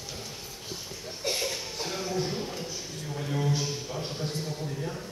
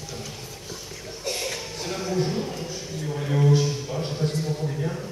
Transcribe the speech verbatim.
C'est là bonjour, je suis Aurélio Chilipa, je ne sais pas si vous m'entendez bien.